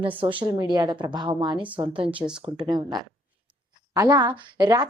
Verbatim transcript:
Social మీడియాల ప్రభావాన్ని సొంతం చేసుకుంటూనే ఉన్నారు. అలా రాత్రి